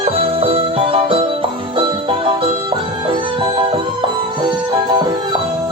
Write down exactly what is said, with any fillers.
(no speech)